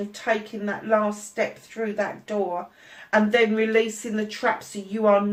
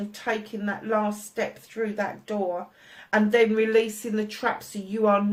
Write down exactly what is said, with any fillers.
taking that last step through that door and then releasing the trap so you are